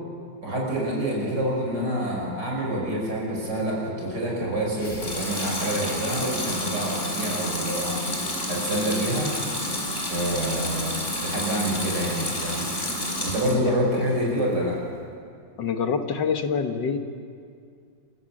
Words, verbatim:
وحد كان قال لي قبل كده برضه ان انا اعمل وابيع، فاهم؟ بس انا لا، كنت واخدها كهوايه صرف، فاهم؟ انا عمال احبها بس مش بعرف فيها، او اللي هو اتسلى بيها. آه، بحب اعمل كده يعني، فاهم؟ انت برضه جربت حاجه زي دي ولا لا؟ انا جربت حاجه شبه اللي هي